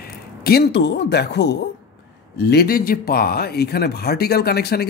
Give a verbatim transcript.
কিন্তু দেখো লেডের যে পা এখানে ভার্টিক্যাল কানেকশানে